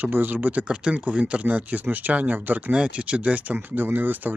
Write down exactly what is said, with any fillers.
щоб зробити картинку в інтернеті, знущання в Даркнеті чи десь там, де вони виставляють.